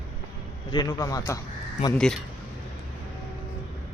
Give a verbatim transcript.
रेणुका माता मंदिर।